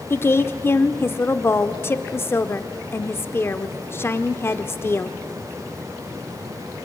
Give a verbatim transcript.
He gave him his little bow tipped with silver, and his spear with a shining head of steel.